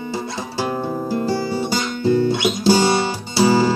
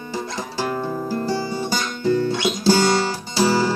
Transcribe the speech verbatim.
(no speech)